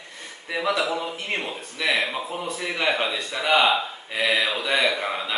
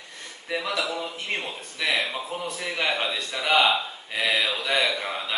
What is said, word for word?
でまたこの意味もですね、まあ、この青海波でしたら、えー、穏やかな